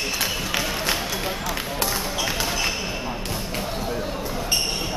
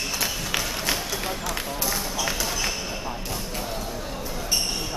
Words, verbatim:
应该差不多八点八点这个。